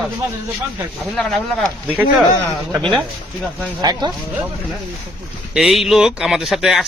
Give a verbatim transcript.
এই লোক আমাদের সাথে